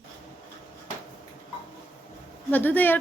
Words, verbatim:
બધું તૈયાર